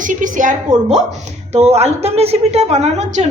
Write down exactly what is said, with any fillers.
Recipe share করব। তো আলুর দম রেসিপিটা বানানোর জন্য